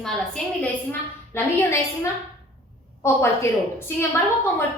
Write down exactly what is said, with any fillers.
la cien milésima, la millonésima o cualquier otro. Sin embargo, como el